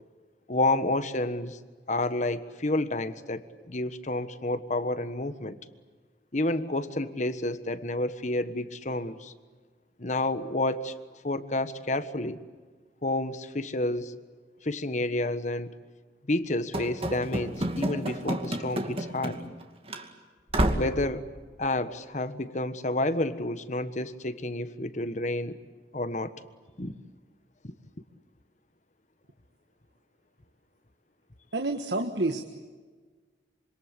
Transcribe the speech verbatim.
Warm oceans are like fuel tanks that give storms more power and movement. Even coastal places that never feared big storms now watch forecast carefully. Homes, fishers, fishing areas, and beaches face damage even before the storm hits hard. Weather apps have become survival tools, not just checking if it will rain or not. And in some places,